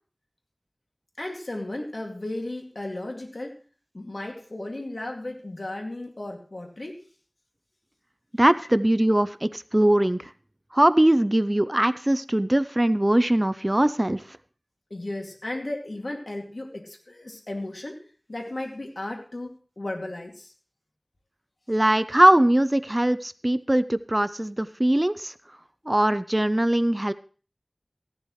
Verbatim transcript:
And someone a very uh, logical might fall in love with gardening or pottery. That's the beauty of exploring. Hobbies give you access to different version of yourself. Yes, and they even help you express emotion that might be hard to verbalize. Like how music helps people to process the feelings or journaling help.